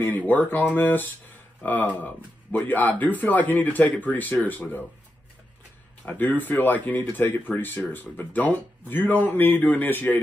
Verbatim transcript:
any work on this. Um, but yeah, I do feel like you need to take it pretty seriously, though. I do feel like you need to take it pretty seriously. But don't you don't need to initiate